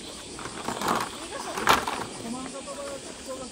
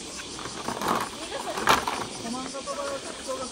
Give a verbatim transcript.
(no speech)